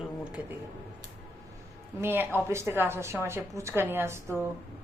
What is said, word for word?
মুখে দিয়ে। মেয়ে অফিস থেকে আসার সময় সে ফুচকা নিয়ে আসতো,